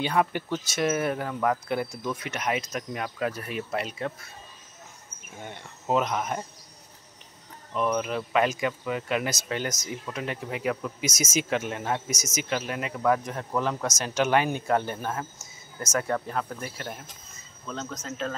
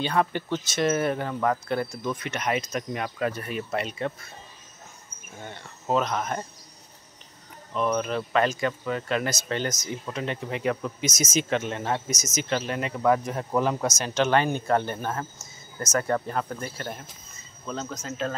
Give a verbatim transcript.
यहाँ पे कुछ अगर हम बात करें तो दो फीट हाइट तक में आपका जो है ये पाइल कैप हो रहा है। और पाइल कैप करने से पहले इम्पोर्टेंट है कि भाई कि आपको पीसीसी कर लेना है। पीसीसी कर लेने के बाद जो है कॉलम का सेंटर लाइन निकाल लेना है। जैसा कि आप यहाँ पे देख रहे हैं कॉलम का सेंटर लाइन